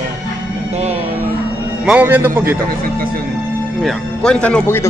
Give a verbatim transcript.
Vamos viendo un poquito. Mira, cuéntanos un poquito.